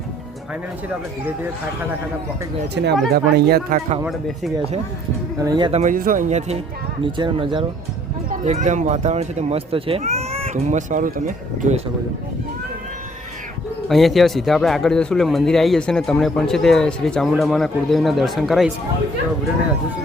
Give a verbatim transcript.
Finally છે તો આપણે ધીરે ધીરે થાક ખાતા ખાતા પહોંચી ગયા છે ને આ બધા પણ અહીંયા થાક ખાવા માટે બેસી ગયા છે અને અહીંયા તમે જોશો અહીંયાથી નીચેનો નજારો એકદમ વાતાવરણ છે તે મસ્ત છે, ધુમ્મસવાળું તમે જોઈ શકો છો. અહીંયાથી સીધા આપણે આગળ જઈશું એટલે મંદિર આવી જશે ને તમને પણ છે તે શ્રી ચામુંડામાના કુળદેવીના દર્શન કરાવીશ. તો વિડીયોને હજુ